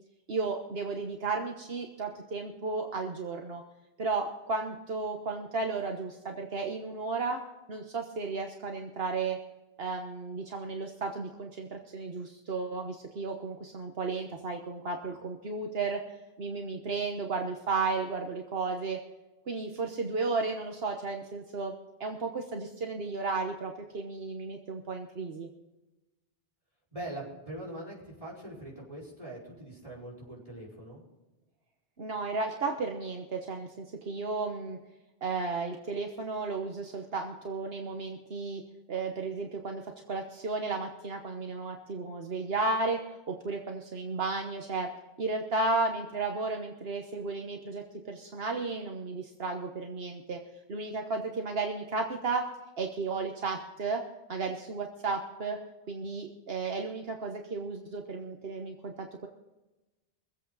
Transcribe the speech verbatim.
Io devo dedicarmici tot tempo al giorno, però quanto quant'è l'ora giusta? Perché in un ora non so se riesco ad entrare, ehm, diciamo nello stato di concentrazione giusto, visto che io comunque sono un po' lenta, sai, comunque apro il computer, mi mi mi prendo, guardo i file, guardo le cose, quindi forse due ore, non lo so, cioè nel senso è un po' questa gestione degli orari proprio che mi mi mette un po' in crisi. Beh, la prima domanda che ti faccio riferito a questo è: tu ti distrai molto col telefono? No, in realtà per niente, cioè nel senso che io, mhmm, ehm, il telefono lo uso soltanto nei momenti, ehm, per esempio quando faccio colazione, la mattina quando mi devo un attimo svegliare, oppure quando sono in bagno, cioè in realtà mentre lavoro e mentre seguo dei miei progetti personali non mi distraggo per niente. L'unica cosa che magari mi capita è che ho le chat, magari su WhatsApp, quindi, ehm, è l'unica cosa che uso per, mhmm, tenermi in contatto co